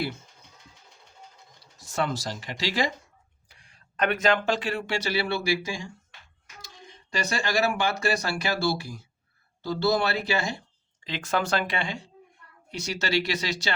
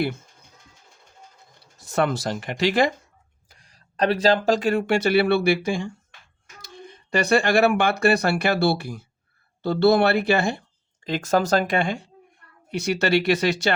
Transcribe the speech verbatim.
सम संख्या। ठीक है, अब एग्जाम्पल के रूप में चलिए हम लोग देखते हैं। जैसे अगर हम बात करें संख्या दो की, तो दो हमारी क्या है, एक सम संख्या है। इसी तरीके से चार